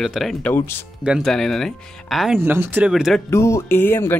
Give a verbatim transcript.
ಹೇಳ್ತಾರೆ doubts ಗಂತಾನೆ and ನಂಬ್ತಿರೋ ಬಿಡ್ತಾರೆ two A M ಗಂಟೆ